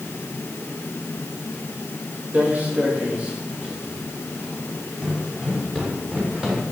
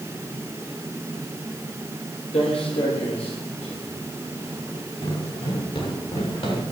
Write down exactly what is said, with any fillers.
Dark staircase.